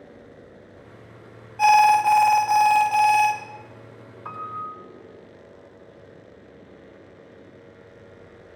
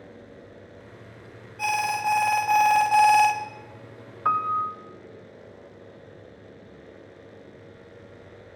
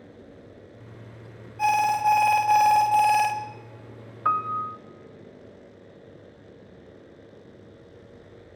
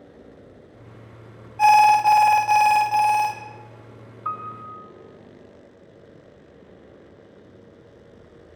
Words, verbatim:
(no speech)